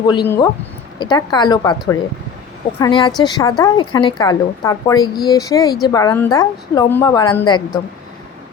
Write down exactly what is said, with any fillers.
শিবলিঙ্গ, এটা কালো পাথরের, ওখানে আছে সাদা, এখানে কালো। তারপর এগিয়ে এসে এই যে বারান্দা, লম্বা বারান্দা একদম,